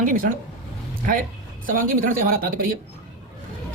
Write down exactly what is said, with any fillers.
मिश्रण है। समांगी मिश्रण से हमारा तात्पर्य